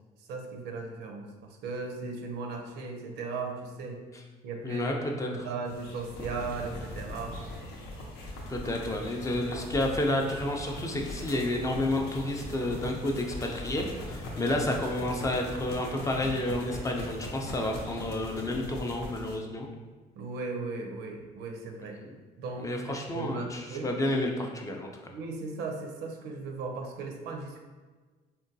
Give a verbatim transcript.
C'est ça ce qui fait la différence. Parce que c'est une monarchie, et cetera. Tu sais, il y a plus Ouais, peut-être. d'avantages, du social, et cetera. Peut-être, ouais. Mais, euh, ce qui a fait la différence surtout, c'est qu'ici, il y a eu énormément de touristes euh, d'un coup d'expatriés. Mais là, ça commence à être euh, un peu pareil euh, en Espagne. Donc je pense que ça va prendre euh, le même tournant, malheureusement. Oui, oui, oui, oui, c'est vrai. Donc, Mais franchement, euh, je- tu vas oui, bien aimer le Portugal, en tout cas. oui, c'est ça, c'est ça ce que je veux voir. Parce que l'Espagne, j'y suis